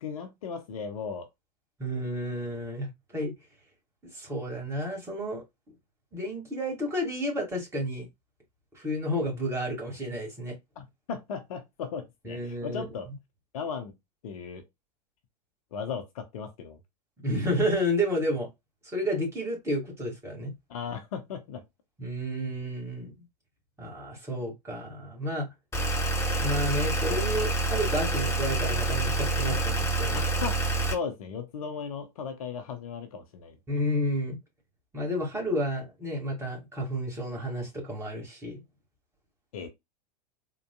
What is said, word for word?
くなってますね、もうーん、やっぱり、そうだな、その、電気代とかで言えば確かに、冬の方が分があるかもしれないですね。う。そうですうね。まあ、ちょっとーん。我慢っていう技を使ってますけど。でもでも、それができるっていうことですからね。ああ、なうーん。ああ、そうか。まあ、まあね、それに春と秋に加えたらまた難しくなってますけど。そうですね、四つどもえの戦いが始まるかもしれないですうね。ーん。まあでも春はね、また花粉症の話とかもあるし、ええ。